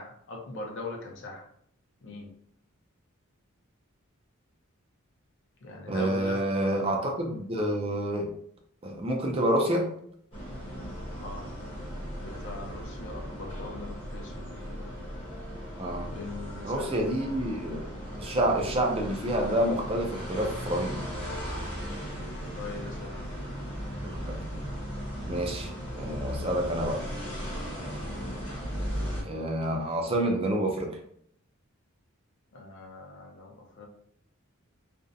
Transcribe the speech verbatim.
أكبر دولة كمساحة مين؟ يعني دولة. آه، اعتقد آه، ممكن تبقى روسيا. آه يبقى روسيا أكبر دولة من حيث آه. روسيا المساحة. دي الشعب الشعب اللي فيها ده مختلف اختلاف رهيب. كويس. ماشي، آه، اسالك انا بقى. آه، عاصمة جنوب افريقيا. آه، جنوب أفريقيا.